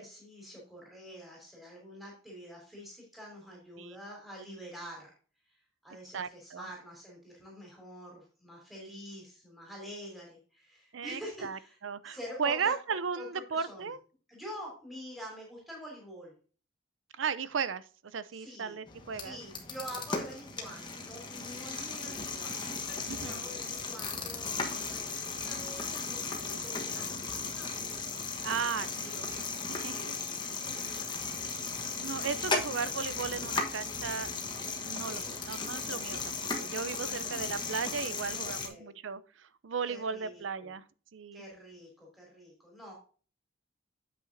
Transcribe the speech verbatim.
Ejercicio, correr, hacer alguna actividad física nos Sí, ayuda a liberar, a exacto, desestresarnos, a sentirnos mejor, más feliz, más alegre, exacto. ser ¿Juegas otra algún otra deporte? persona. Yo, mira, me gusta el voleibol. Ah, y juegas, o sea, sí Sí, sales y juegas. sí, yo hago de vez en cuando, no no es muy habitual, pero sí hago de vez en cuando. Ah, sí. No, esto de jugar voleibol en una cancha, no lo no no es lo mío tampoco. Yo vivo cerca de la playa, y igual jugamos Qué mucho qué voleibol de rico, playa. qué Sí, rico, qué rico. No,